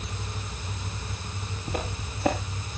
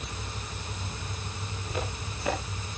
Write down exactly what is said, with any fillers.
(no speech)